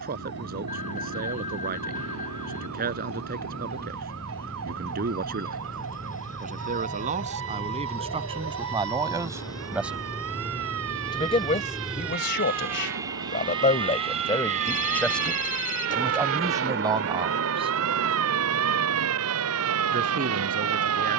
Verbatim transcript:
Profit results from the sale of the writing, should you care to undertake its publication. You can do what you like. But if there is a loss, I will leave instructions with my lawyers. Listen. To begin with, he was shortish, rather bow-legged, very deep-chested, and with unusually long arms. Your feelings over to the